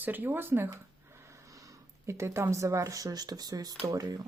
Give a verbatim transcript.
серйозних, і ти там завершуєш ту всю історію.